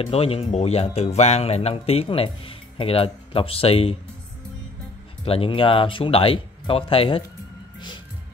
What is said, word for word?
kết nối những bộ dạng từ vang này, nâng tiếng này, hay là lọc xì, là những uh, xuống đẩy các bác thay hết.